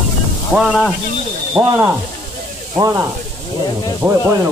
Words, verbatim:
போனா போனா போனா போய் போய்